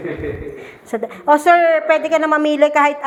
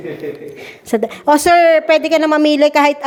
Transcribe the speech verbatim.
O sir, pwede ka na mamili kahit